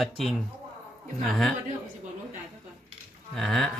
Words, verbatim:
จริงนะฮะนะฮะ